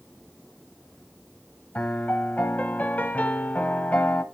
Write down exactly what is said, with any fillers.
(no speech)